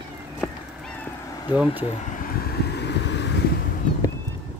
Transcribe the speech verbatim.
Jom je.